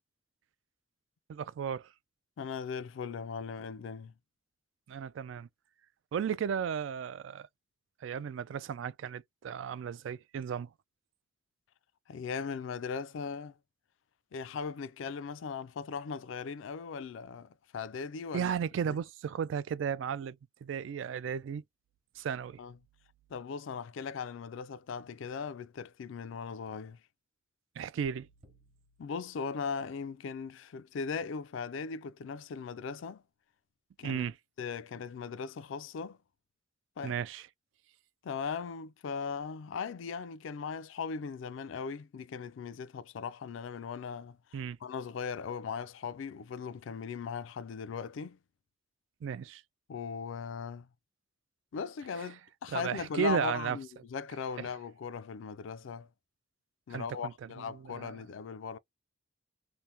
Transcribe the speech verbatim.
الأخبار. انا زي الفل يا معلم، إيه الدنيا؟ أنا تمام. قول لي كده. أيام المدرسة معاك كانت عاملة إزاي؟ إيه نظامها؟ ايام المدرسة. ايه، حابب نتكلم مثلا عن فترة واحنا صغيرين قوي، ولا في اعدادي، ولا في يعني كده ابتدائي؟ بص، خدها كده يا معلم: ابتدائي، إعدادي، ثانوي. اه. طب بص، انا هحكي لك عن المدرسة بتاعتي كده بالترتيب من وانا صغير. احكي لي. بص، وانا يمكن في ابتدائي وفي اعدادي كنت نفس المدرسة. كانت امم. كانت مدرسة خاصة. طيب. ماشي. تمام، فعادي يعني، كان معايا صحابي من زمان قوي، دي كانت ميزتها بصراحة، ان انا من وانا امم. وانا صغير قوي معايا صحابي وفضلوا مكملين معايا لحد دلوقتي. ماشي. و بس كانت طب حياتنا كلها احكي لي عبارة عن عن نفسك. مذاكرة ولعب إح... كورة في المدرسة. أنت نروح كنت نلعب كورة، ال... نتقابل بره.